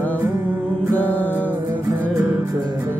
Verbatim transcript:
आऊंगा हर पल।